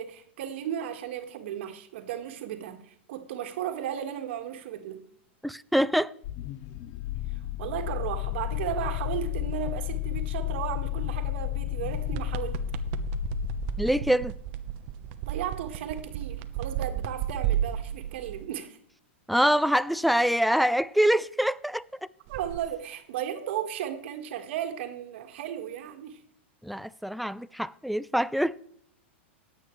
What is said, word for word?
كلميها عشان هي بتحب المحشي، ما بتعملوش في بيتها. كنت مشهوره في العيله ان انا ما بعملوش في بيتنا. والله كان راحه. بعد كده بقى حاولت ان انا ابقى ست بيت شاطره واعمل كل حاجه بقى في بيتي، يا ريتني ما حاولت. ليه كده؟ ضيعت اوبشنات كتير، خلاص بقت بتعرف تعمل بقى، محدش بيتكلم. اه، محدش هي... هياكلك. والله ضيعت اوبشن كان شغال، كان حلو يعني. لا، الصراحة عندك حق، ينفع كده.